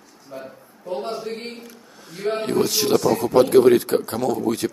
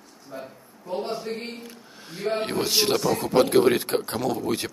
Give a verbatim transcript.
И вот Шрила Прабхупад говорит, кому вы будете